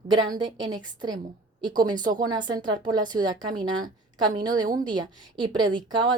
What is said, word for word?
grande en extremo. Y comenzó Jonás a entrar por la ciudad camina, camino de un día y predicaba